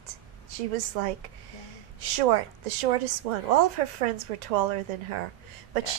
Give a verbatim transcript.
She was like yeah. short, the shortest one. All of her friends were taller than her, but yeah.